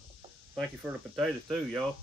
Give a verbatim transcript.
Thank you for the potatoes too, y'all.